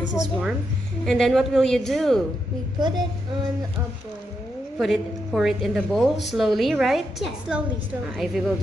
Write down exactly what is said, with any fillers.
This is warm. And then what will you do? We put it on a bowl. Put it, pour it in the bowl slowly, right? Yeah, slowly, slowly. Uh, Ivy will